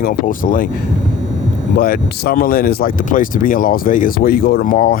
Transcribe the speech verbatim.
I'm gonna post a link. But Summerlin is like the place to be in Las Vegas, where you go to the mall,